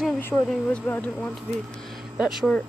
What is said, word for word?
It's gonna be short anyways, but I didn't want it to be that short.